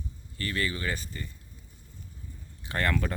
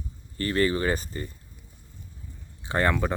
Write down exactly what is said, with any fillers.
ही वेगवेगळी असते, काही आंबट